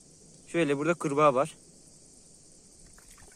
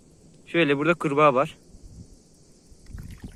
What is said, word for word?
Şöyle burada kurbağa var.